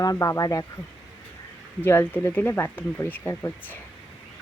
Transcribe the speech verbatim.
আমার বাবা দেখো জল তুলে তুলে বাথরুম পরিষ্কার করছে।